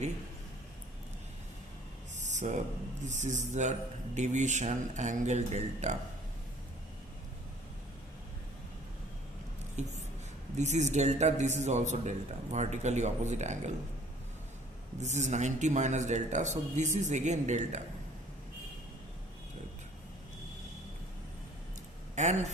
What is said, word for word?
So this is the deviation angle delta. If this is delta, this is also delta, vertically opposite angle. This is ninety minus delta, so this is again delta. Right. And